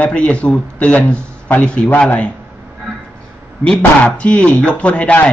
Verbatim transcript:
พระเยซูเตือนฟาริสีว่าอะไรมีบาปที่ยกโทษให้ได้